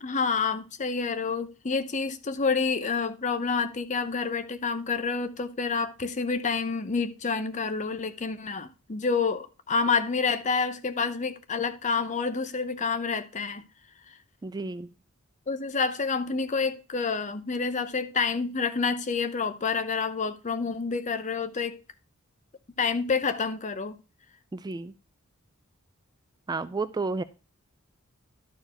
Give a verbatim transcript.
हाँ आप सही कह रहे हो। ये चीज तो थोड़ी प्रॉब्लम आती है कि आप घर बैठे काम कर रहे हो तो फिर आप किसी भी टाइम मीट ज्वाइन कर लो, लेकिन अ, जो आम आदमी रहता है उसके पास भी अलग काम और दूसरे भी काम रहते हैं। जी। उस हिसाब से कंपनी को एक अ, मेरे हिसाब से एक टाइम रखना चाहिए प्रॉपर। अगर आप वर्क फ्रॉम होम भी कर रहे हो तो एक टाइम पे खत्म करो। जी। हाँ वो तो है।